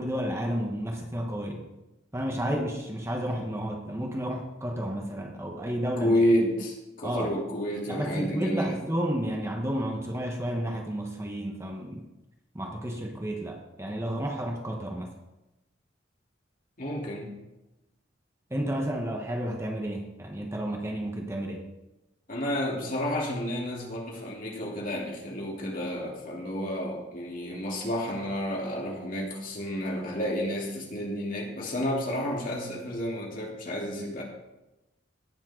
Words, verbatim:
دول العالم والمنافسه فيها قويه. فانا مش عايز مش مش عايز اروح الامارات، ممكن اروح قطر مثلا او اي دوله. الكويت، قطر اه والكويت بس الكويت اماكن. بحسهم يعني عندهم عنصريه شويه من ناحيه المصريين، فما اعتقدش الكويت، لا يعني لو هروح هروح قطر مثلا. ممكن. انت مثلا لو حابب هتعمل ايه؟ يعني انت لو مكاني ممكن تعمل ايه؟ انا بصراحه عشان ليا ناس برضه في امريكا وكده، يعني خلوه كده، فاللي هو يعني مصلحه ان انا اروح هناك، خصوصا ان هلاقي ناس تسندني هناك. بس انا بصراحه مش عايز اسافر زي ما قلت لك، مش عايز اسيب